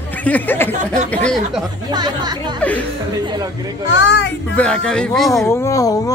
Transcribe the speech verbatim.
Ay, no. Vea, qué difícil. Un ojo, un ojo, un ojo.